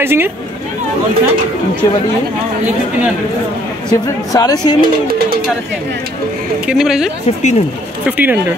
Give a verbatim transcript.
pricing है कौन सा नीचे वाली है फिफ्टीन हंड्रेड सिर्फ सारे सेम ही सारे सेम कितनी प्राइस है फिफ्टीन हंड्रेड फिफ्टीन हंड्रेड